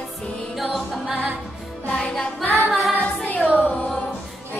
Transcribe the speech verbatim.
Sino ka man, may nagmamahal sa'yo.